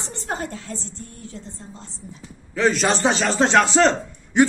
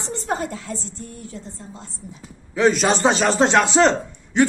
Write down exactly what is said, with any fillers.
Сіз бағайда әзеде жата салғасында. Жазда, жазда жақсы.